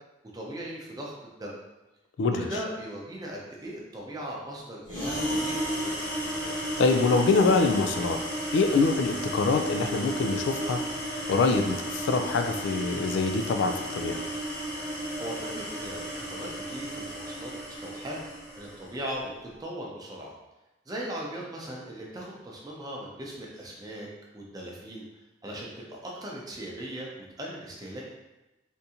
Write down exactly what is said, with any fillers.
وطبيعي في ضغط الدم. كل مدهش. ده بيورينا قد إيه الطبيعة مصدر إلهام للحياة. طيب ولو جينا بقى للمسارات، إيه نوع الابتكارات اللي إحنا ممكن نشوفها قريب متأثّرة بحاجة في زي دي طبعًا في الطبيعة؟ هو فعلًا الابتكارات دي في المواصلات مستوحاة من الطبيعة وبتتطور بسرعة، زي العربيات مثلًا اللي بتاخد تصميمها من جسم الأسماك والدلافين علشان تبقى أكتر انسيابية وتقلل استهلاك